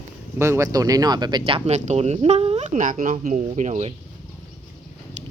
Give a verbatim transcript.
เบิ่งว่าตัวน้อยๆไปไปจับนะตัวหนักหนักเนาะหมูพี่น้องเอ้ย